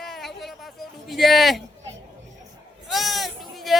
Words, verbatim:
પાછો ડૂબી જાય ડૂબી જાય